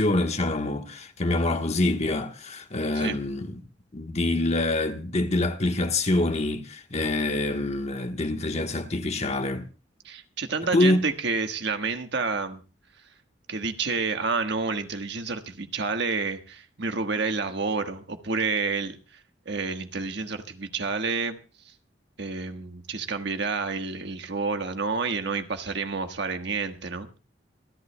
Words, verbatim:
diciamo, chiamiamola così, via, Sì, ehm, del- de- delle applicazioni ehm, dell'intelligenza artificiale. c'è tanta Tu? gente che si lamenta, che dice, ah no, l'intelligenza artificiale mi ruberà il lavoro, oppure il- eh, l'intelligenza artificiale ehm, ci scambierà il, il ruolo a noi e noi passeremo a fare niente, no?